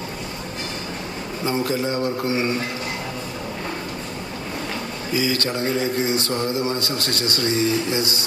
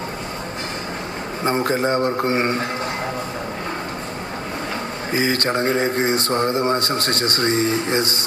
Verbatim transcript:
നമുക്കെല്ലാവർക്കും ഈ ചടങ്ങിലേക്ക് സ്വാഗതം ആശംസിച്ച ശ്രീ എസ്